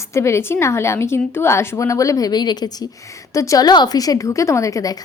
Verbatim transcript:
আসতে পেরেছি, না হলে আমি কিন্তু আসবো না বলে ভেবেই রেখেছি। তো চলো অফিসে ঢুকে তোমাদেরকে দেখা।